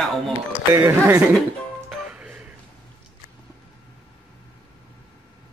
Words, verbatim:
Omo.